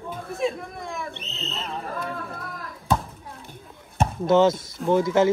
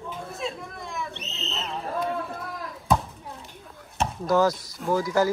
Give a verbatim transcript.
दस बहुत ही खाली